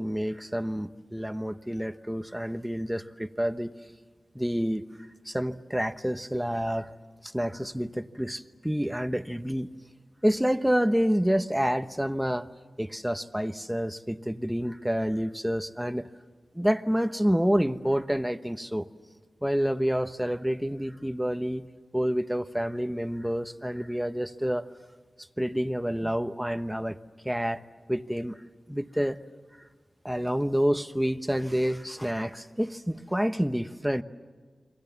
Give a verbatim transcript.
make some lemoti lettuce, and we'll just prepare the the some cracks uh, snacks with a crispy and yummy. It's like uh, they just add some uh, extra spices with the green uh, leaves and that much more important, I think so. While uh, we are celebrating the Diwali all with our family members, and we are just uh, spreading our love and our care with them with uh, along those sweets and the snacks. It's quite different.